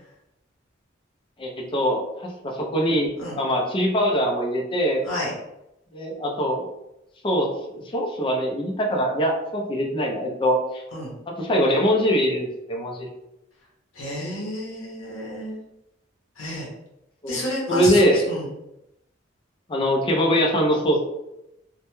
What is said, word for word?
えっと、確かそこに、うん。あ、まあ、チリパウダーも入れて、はい。で、あと、ソース、ソースはね、入れたかな、いや、ソース入れてないな。えっと、うん。あと最後レモン汁入れるんですよ、レモン汁。へえ。へえ。で、そうそれ、あ、そ、それで、うん。あの、ケバブ屋さんのソース